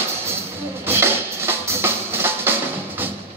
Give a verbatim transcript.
(no speech)